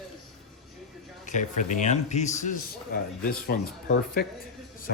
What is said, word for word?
Okay, for the end pieces, uh, this one's perfect.